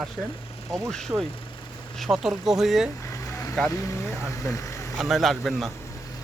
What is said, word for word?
আসেন অবশ্যই সতর্ক হয়ে গাড়ি নিয়ে আসবেন, আর নাহলে আসবেন না।